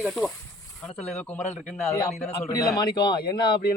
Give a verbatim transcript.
கட்டுவோம். மனசுல ஏதோ குமரல் இருக்குன்னு அப்படி இல்ல மாணிக்கம் என்ன அப்படி